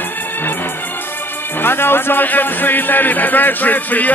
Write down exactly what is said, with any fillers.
And also M C Lenny, the veteran for you.